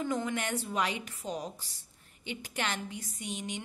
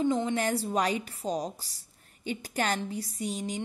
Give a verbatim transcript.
known as white fox. It can be seen in